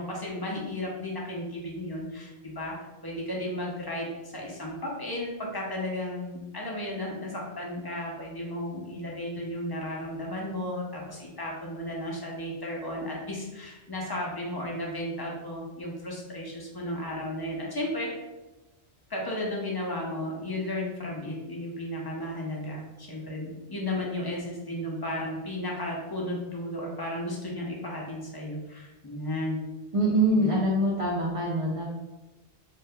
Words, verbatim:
Kasi mahihirap din na kimkimin yun, 'di ba? Puwede ka din mag-write sa isang papel pagka talagang alam mo yun, na nasaktan ka, puwede mong ilagay dun yung nararamdaman mo tapos itapon mo na lang siya later on. At least nasabi mo or na-vent out mo yung frustrations mo nung araw na yun. At siyempre katulad ng ginawa mo, you learn from it, yun yung pinakamahalaga. Siyempre, yun naman yung essence din nung parang pinakapunong dulo or parang gusto niyang ipahatid sa'yo. Yan. Mm, alam mo tama ka 'no, na